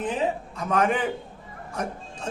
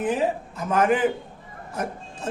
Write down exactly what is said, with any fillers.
ये हमारे